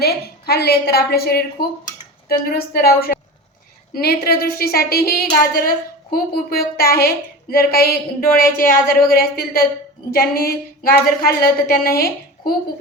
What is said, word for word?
खाल्ले तर आपले शरीर खूप तंदुरुस्त राहू शकते। नेत्रदृष्टीसाठीही गाजर खूप उपयुक्त आहे। जर काही डोळ्याचे आजार वगैरे असतील तर ज्यांनी गाजर खाल्लं तर त्यांना हे खूप